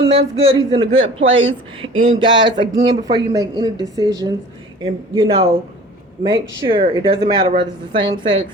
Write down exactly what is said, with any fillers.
That's good. He's in a good place. And guys, again, before you make any decisions, and you know, make sure, it doesn't matter whether it's the same sex,